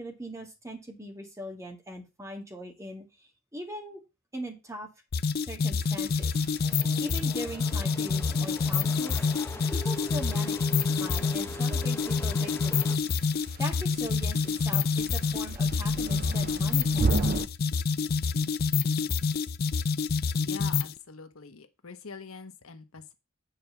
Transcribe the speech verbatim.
Filipinos tend to be resilient and find joy in even in a tough circumstances. Even during crises or challenges, people still manage to smile and celebrate little victories. That resilience itself is a form of happiness that money can buy. Yeah, absolutely. Resilience and pers-